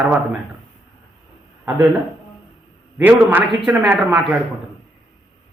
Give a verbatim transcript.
తర్వాత మ్యాటర్. అర్థమైందా? దేవుడు మనకిచ్చిన మ్యాటర్ మాట్లాడుకుంటుంది.